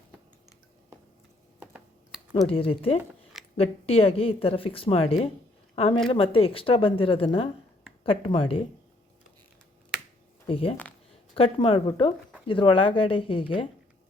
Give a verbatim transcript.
ನೋಡಿ ಈ ರೀತಿ ಗಟ್ಟಿಯಾಗಿ ಈ ಥರ ಫಿಕ್ಸ್ ಮಾಡಿ ಆಮೇಲೆ ಮತ್ತೆ ಎಕ್ಸ್ಟ್ರಾ ಬಂದಿರೋದನ್ನು ಕಟ್ ಮಾಡಿ ಹೀಗೆ ಕಟ್ ಮಾಡಿಬಿಟ್ಟು ಇದ್ರ ಒಳಗಡೆ ಹೀಗೆ